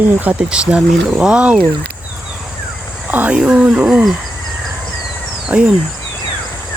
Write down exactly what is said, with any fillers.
Yung cottage namin. Wow! Ayun, oh. Ayun.